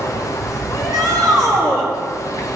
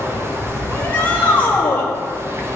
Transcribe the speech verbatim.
No!